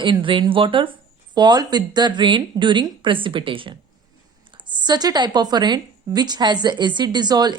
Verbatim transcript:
in rainwater fall with the rain during precipitation. Such a type of a rain which has the acid dissolved